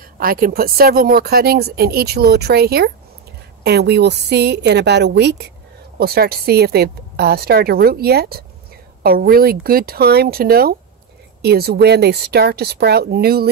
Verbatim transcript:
I can put several more cuttings in each little tray here, and we will see in about a week. We'll start to see if they've uh, started to root yet. A really good time to know is when they start to sprout new leaves.